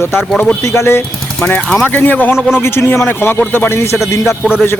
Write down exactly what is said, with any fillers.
তার পরবর্তীকালে মানে আমাকে নিয়ে কখনো কোনো কিছু নিয়ে মানে ক্ষমা করতে পারিনি, সেটা দিনরাত পড়ে রয়েছে।